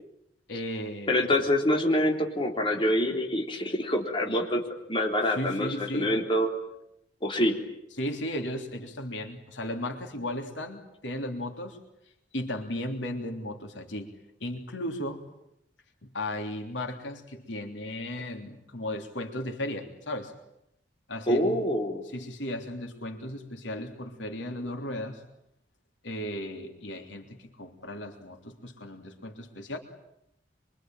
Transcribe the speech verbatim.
Pero Eh, entonces no es un evento como para yo ir y, y comprar motos más sí, baratas, ¿no? O sí, sea, es un sí. evento, o sí. Sí, sí, ellos, ellos también, o sea, las marcas igual están, tienen las motos y también venden motos allí. Incluso hay marcas que tienen como descuentos de feria, ¿sabes? Hacen, sí, Oh, sí, sí, hacen descuentos especiales por feria de las dos ruedas, eh, y hay gente que compra las motos pues con un descuento especial.